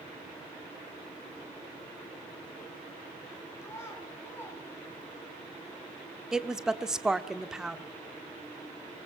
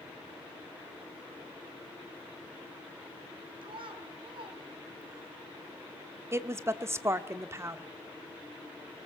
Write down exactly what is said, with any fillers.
It was but the spark in the powder.